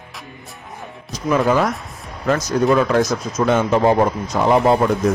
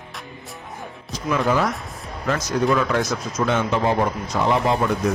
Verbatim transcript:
చూస్తున్నారు కదా ఫ్రెండ్స్, ఇది కూడా ట్రైసెప్స్ చూడండి ఎంత బాగా పడుతుంది, చాలా బాగా పడుతుంది.